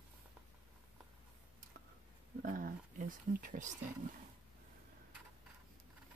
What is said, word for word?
That is interesting.